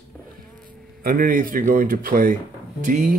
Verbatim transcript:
Underneath, you're going to play D,